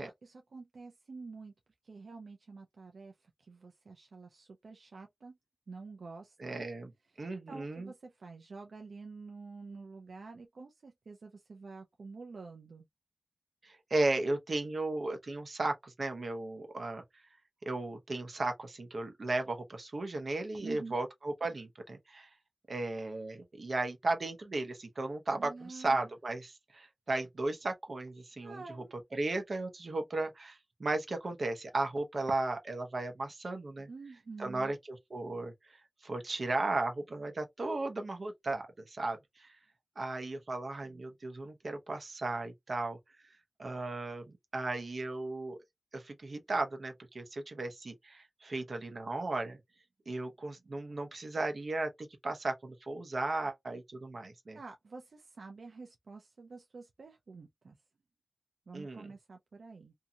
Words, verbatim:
Isso acontece muito, porque realmente é uma tarefa que você acha ela super chata, não gosta. É. Então o que Uhum. você faz? Joga ali no no lugar e com certeza você vai acumulando. É, eu tenho eu tenho sacos, né, o meu hã, eu tenho um saco, assim, que eu levo a roupa suja nele e eu Uhum. volto com a roupa limpa, né. Eh, e aí tá dentro dele, assim, então não tá Ah. bagunçado, mas tá em dois sacões, assim, um de Ah. roupa preta e outro de roupa mas o que acontece, a roupa ela ela vai amassando, né, então na Uhum. hora que eu for for tirar, a roupa vai estar toda amarrotada, sabe. Aí eu falo: "Ai meu Deus, eu não quero passar e tal". Hã, aí eu eu fico irritado, né, porque se eu tivesse feito ali na hora, eu cons não não precisaria ter que passar quando for usar e tudo mais, né. Tá, você sabe a resposta das tuas perguntas. Vamos Hum. começar por aí.